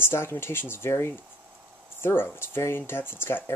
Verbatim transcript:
This documentation is very thorough. It's very in-depth. It's got